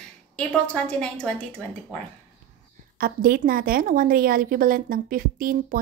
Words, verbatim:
April twenty-ninth, twenty twenty-four. Update natin, one real equivalent ng fifteen point